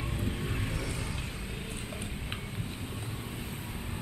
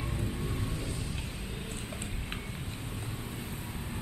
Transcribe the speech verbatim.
(no speech)